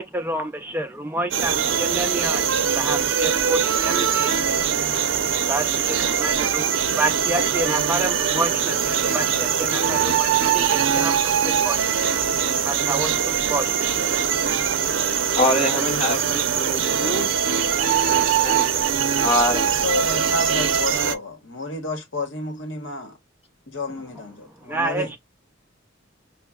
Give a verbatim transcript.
که رام بشه رو مایک هم دیگه نمیاد به هم دیگه خوش نمیدید. بعد دیگه وضعیت یه نفرم مایک نمیشه، وضعیت یه نفر رو مایک نمیشه هم خوش باشه، از حواستون باشه. آره همین حرف آره موری داشت بازی میکنی من جام میدم. نه